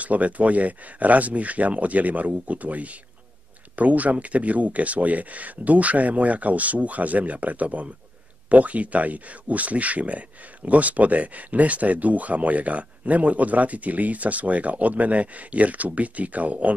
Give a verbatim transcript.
slove Tvoje, razmišljam o djelima ruku Tvojih. Pružam k Tebi ruke svoje, duša je moja kao suha zemlja pred Tobom. Pohitaj, usliši me. Gospode, nestaje duha mojega, nemoj odvratiti lica svojega od mene, jer ću biti kao on